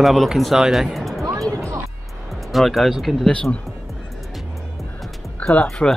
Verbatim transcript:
We'll have a look inside, eh? Alright guys, look into this one. Look at that for a